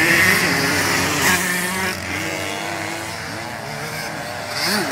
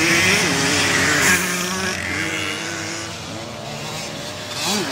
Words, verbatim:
(no speech)